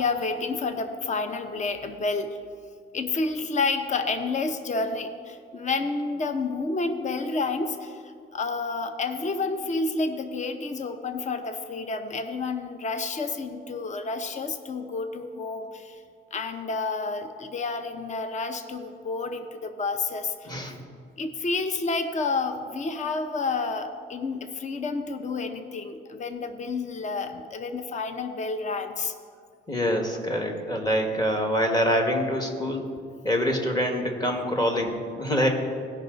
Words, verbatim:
We are waiting for the final bla- bell. It feels like an endless journey. When the moment bell rings, uh, everyone feels like the gate is open for the freedom. Everyone rushes into rushes to go to home, and uh, they are in a rush to board into the buses. It feels like uh, we have uh, in freedom to do anything when the bill uh, when the final bell rings. Yes, correct. Uh, Like uh, while arriving to school, every student come crawling. Like